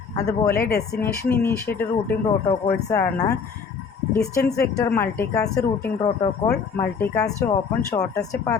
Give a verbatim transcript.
അതുപോലെ destination initiated routing protocols ആണ് distance vector multicast routing protocol, multicast open shortest path